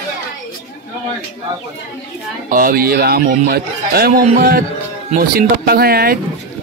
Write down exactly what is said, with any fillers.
अब ये रहा मोहम्मद. अरे मोहम्मद, मोहसिन पप्पा काय आहेत?